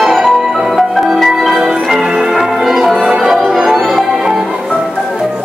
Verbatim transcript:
(no speech)